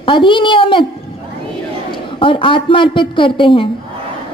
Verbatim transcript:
अधिनियमित और आत्मार्पित करते हैं।